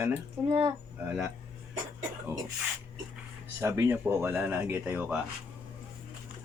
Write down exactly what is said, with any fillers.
Ano? Wala. Wala. Oh. Sabi niya po, wala na, tayo ka.